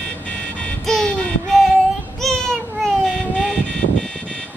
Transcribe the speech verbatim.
T V.